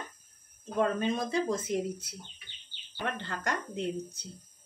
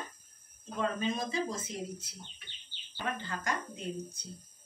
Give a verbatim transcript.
গরমের মধ্যে বসিয়ে দিচ্ছি, আবার ঢাকা দিয়ে দিচ্ছি।